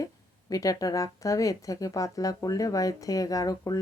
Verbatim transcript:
বেটারটা রাখতে হবে। এর থেকে পাতলা করলে বা এর থেকে গাঢ় করলে